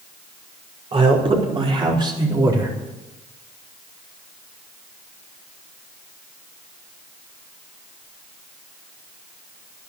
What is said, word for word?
I'll put my house in order.